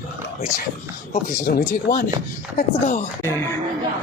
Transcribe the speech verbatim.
which hopefully should only take one. Let's go.